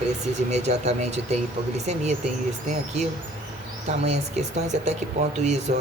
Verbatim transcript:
precisa imediatamente ter hipoglicemia, tem isso, tem aquilo. Tamanhas questões, até que ponto isso